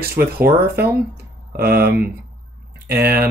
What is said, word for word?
mixed with horror film, um, and